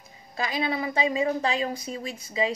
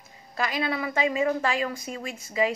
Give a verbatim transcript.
Kain na naman tayo. Meron tayong seaweeds guys.